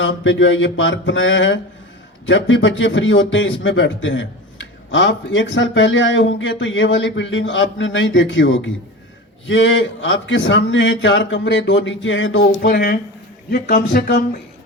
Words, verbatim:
नाम पे जो है ये पार्क बनाया है। जब भी बच्चे फ्री होते हैं इसमें बैठते हैं। आप एक साल पहले आए होंगे तो ये वाली बिल्डिंग आपने नहीं देखी होगी। ये आपके सामने है, चार कमरे, दो नीचे हैं, दो ऊपर हैं। ये कम से कम